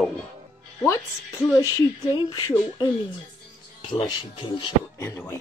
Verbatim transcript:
What's Plushie Game Show anyway? Plushie Game Show anyway.